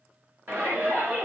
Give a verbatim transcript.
(no speech)